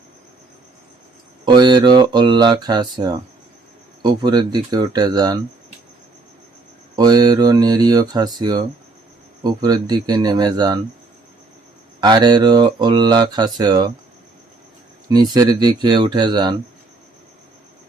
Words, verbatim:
ওয়েরো ওল্লা খাসেও, উপরের দিকে উঠে যান। ওয়েরো নেরিও খাসিও, উপরের দিকে নেমে যান। আরেরো ওল্লা খাসেও, নিচের দিকে উঠে যান।